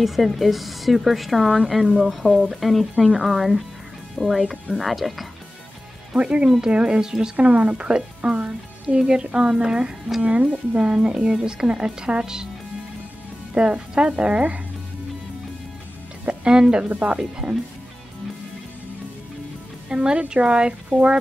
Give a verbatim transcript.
adhesive is super strong and will hold anything on like magic. What you're going to do is you're just going to want to put on, so you get it on there, and then you're just going to attach the feather to the end of the bobby pin and let it dry for